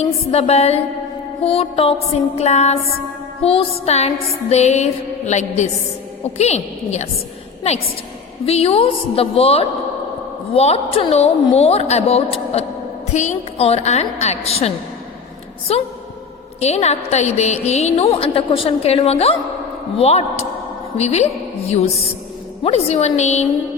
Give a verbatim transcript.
rings the bell, who talks in class, who stands there, like this. Okay, yes. Next, we use the word what to know more about a thing or an action. So ಏನಾಗ್ತಾ ಇದೆ ಏನು ಅಂತ question ಕೇಳುವಾಗ what we will use. What is your name?